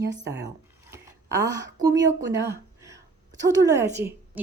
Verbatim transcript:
이었어요. 아, 꿈이었구나. 서둘러야지.